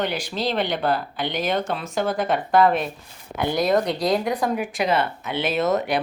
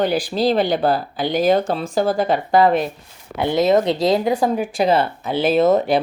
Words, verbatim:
ലക്ഷ്മീവല്ലഭ, അല്ലയോ കംസവധ കർത്താവേ, അല്ലയോ ഗജേന്ദ്ര സംരക്ഷക, അല്ലയോ രമ